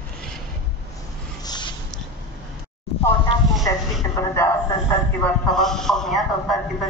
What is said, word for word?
Ogni anno i testi che prendeva senza il diverso, ogni anno